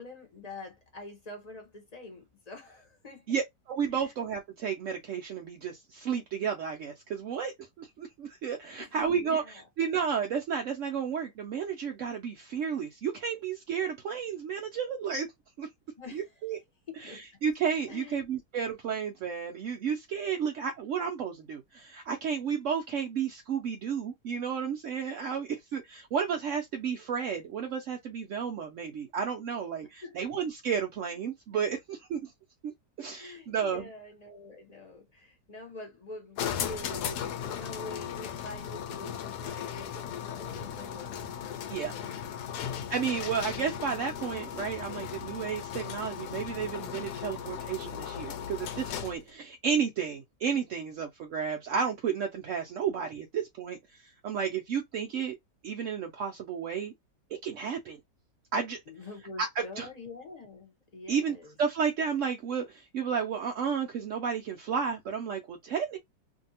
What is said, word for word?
problem that I suffer of the same. So Yeah, we both gonna have to take medication and be just sleep together, I guess. Cause what? How we going? yeah, No, that's not that's not gonna work. The manager gotta be fearless. You can't be scared of planes, manager. Like you can't, you can't you can't be scared of planes, man. You you scared? Look, I, what I'm supposed to do? I can't. We both can't be Scooby Doo. You know what I'm saying? How is one of us has to be Fred. One of us has to be Velma. Maybe I don't know. Like they wasn't scared of planes, but no. yeah, I know, I know. No, but what what is you know with with my situation, I I need to know if my body is working Yeah. properly. I mean, well, I guess by that point, right? I'm like the new age technology. Maybe they've invented teleportation this year because at this point, anything, anything is up for grabs. I don't put nothing past nobody at this point. I'm like, if you think it, even in an impossible way, it can happen. I just, Oh my I, God, yeah, even yes. stuff like that. I'm like, well, you'll be like, well, uh, uh because nobody can fly. But I'm like, well, technically.